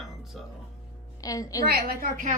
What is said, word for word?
So. And, and right, like our cat.